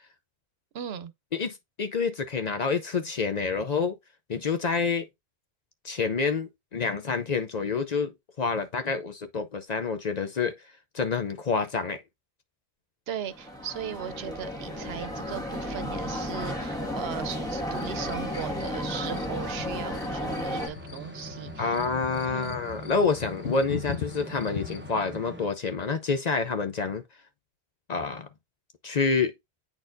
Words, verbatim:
嗯。你一一个月只可以拿到一次钱呢，然后你就在前面两三天左右就花了大概五十多 percent，我觉得是真的很夸张哎。对，所以我觉得理财这个部分也是，呃，独立生活的时候需要注意的东西。啊，然后我想问一下，就是他们已经花了这么多钱嘛，那接下来他们将呃去